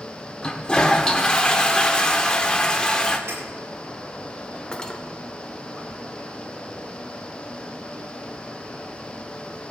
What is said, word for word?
(no speech)